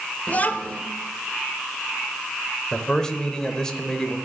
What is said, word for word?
The first meeting of this committee will